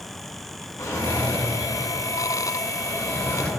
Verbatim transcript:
(no speech)